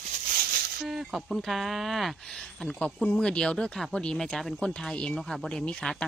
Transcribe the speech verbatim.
ขอบคุณค่ะอันขอบคุณมือเดียวด้วยค่ะพอดีแม่จ๋าเป็นคนไทยเองเนาะค่ะบ่ได้มีขา